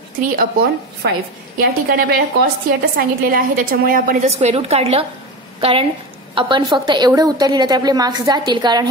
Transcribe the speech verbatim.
Three upon five. या ठिकाणी आपल्याला कॉस थिएटर सांगितलेलं आहे, त्याच्यामुळे आपण याचं स्क्वेअर रूट काढलं, कारण आपण फक्त एवढं उत्तर लिहिलं तर आपले मार्क्स जातील, कारण